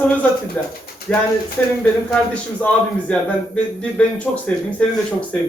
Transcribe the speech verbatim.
Söz Atilla. Yani senin benim kardeşimiz, abimiz yani. Ben, ben benim çok sevdiğim, senin de çok sevdiğin